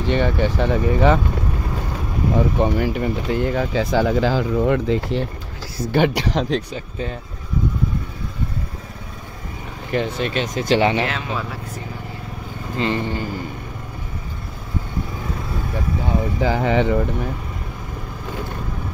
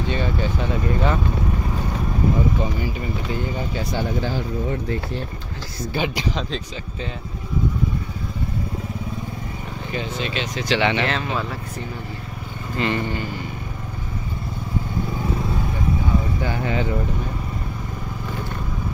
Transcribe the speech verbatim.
दीजिएगा कैसा लगेगा और कमेंट में बताइएगा कैसा लग रहा है। और रोड देखिए, गड्ढा देख सकते हैं कैसे कैसे चलाना है वाला किसी हम्म गड्ढा उड्ढा है रोड में।